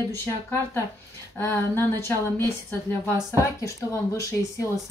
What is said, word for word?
Следующая карта э, на начало месяца для вас, раки, что вам высшие силы